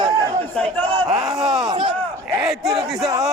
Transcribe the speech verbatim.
Ah, eh, tira-tisa.